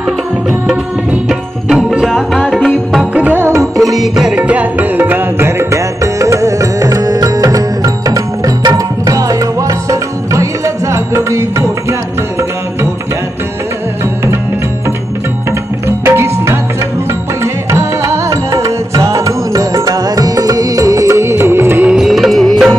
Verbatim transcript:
तुमच्या आधी पाखरं उठली घरट्यात गा घरट्यात, गाय वासरू बैल जागवी गोठ्यात गा गोठ्यात, कृष्णाचं रूप हे आलं चालून दारी.